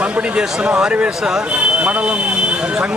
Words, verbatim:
పంపిణీ చేస్తున్నాం. ఆర్యవేశ మండలం సంఘం